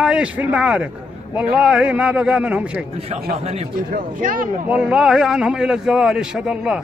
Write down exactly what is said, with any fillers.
عايش في المعارك والله ما بقى منهم شيء. ان شاء الله لن يبقى. والله عنهم الى الزوال، يشهد الله.